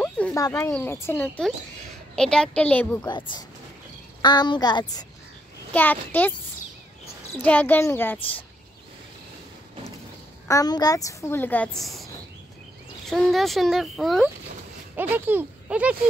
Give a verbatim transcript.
বাবা এনেছে নতুন। এটা একটা লেবু গাছ, আম গাছ, ক্যাকটাস, ড্রাগন গাছ, আম গাছ, ফুল গাছ, সুন্দর সুন্দর ফুল। এটা কি? এটা কি?